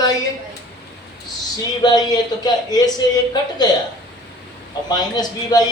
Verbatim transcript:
बताइए सी बाई ए, तो क्या ए से ए कट गया और माइनस बी बाई